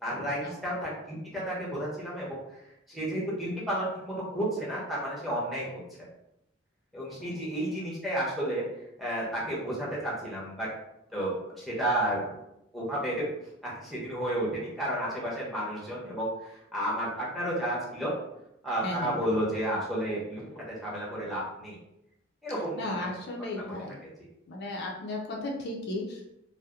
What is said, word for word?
তার লাইফস্টাইল তার ডিউটিটা তাকে বোঝাচ্ছিলাম এবং সে যেহেতু ডিউটি পালন ঠিকমতো করছে না তার মানে সে অন্যায় করছে এবং সেই যে এই জিনিসটাই আসলে তাকে বোঝাতে চাচ্ছিলাম বাট তো সেটা ওভাবে সেদিন হয়ে ওঠেনি কারণ আশেপাশের মানুষজন এবং আমার পার্টনারও যারা ছিল তারা বললো যে আসলে সাথে ঝামেলা করে লাভ নেই এরকম না আসলেই তাই মানে আপনার কথা ঠিকই